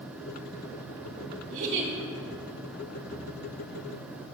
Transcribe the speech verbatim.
(no speech)